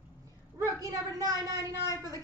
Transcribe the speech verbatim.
Rookie number nine ninety-nine for the